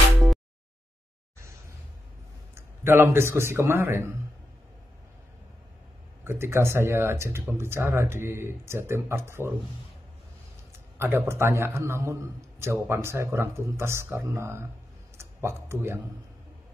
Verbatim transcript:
Dalam diskusi kemarin, ketika saya jadi pembicara di Jatim Art Forum, ada pertanyaan namun jawaban saya kurang tuntas karena waktu yang